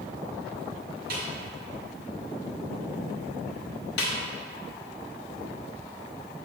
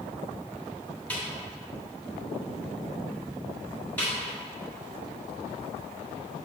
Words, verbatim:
(no speech)